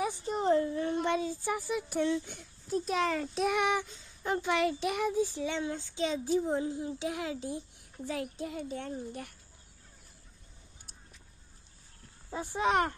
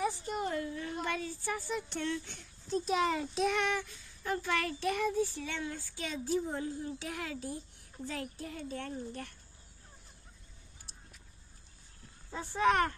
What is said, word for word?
Sacertain Tika Teha by Teha this Lamaska Divon Tehadi Zai Tehadianga. Sasa